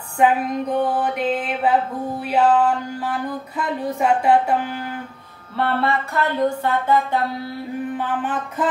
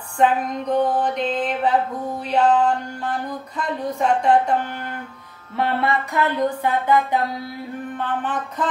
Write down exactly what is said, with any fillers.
संगो देव भूयान्मनु खलु सततं मम खलु सततं मम